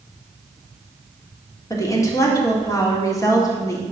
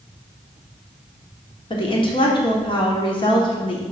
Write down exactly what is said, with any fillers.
But the intellectual power results from the